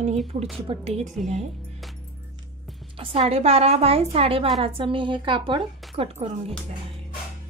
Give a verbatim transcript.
आणि ही पुढची पट्टी घेतलेली आहे। साडेबारा बाय साडेबाराचं मी हे कापड कट करून घेतलेलं आहे।